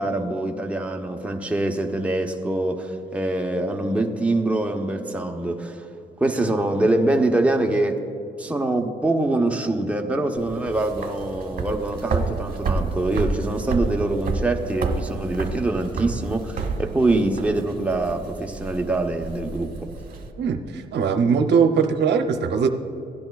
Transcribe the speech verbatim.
arabo, italiano, francese, tedesco, eh, hanno un bel timbro e un bel sound. Queste sono delle band italiane che sono poco conosciute, però secondo me valgono, valgono tanto tanto tanto. Io ci sono stato dei loro concerti e mi sono divertito tantissimo, e poi si vede proprio la professionalità de- del gruppo. Mm, no, ma molto particolare questa cosa